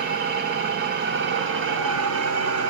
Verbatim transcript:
(no speech)